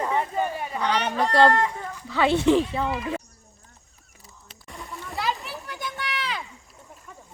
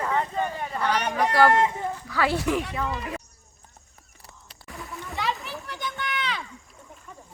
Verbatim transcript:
यार हम लोग तो अब भाई क्या हो गया।